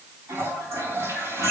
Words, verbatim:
(no speech)